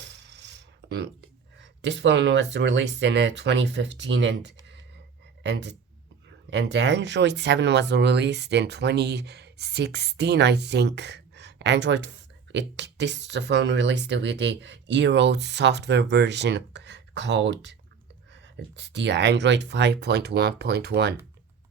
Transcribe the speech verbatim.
This phone was released in uh, twenty fifteen, and and and the Android seven was released in twenty sixteen, I think. Android it this phone released with a year-old software version called it's the Android five point one point one.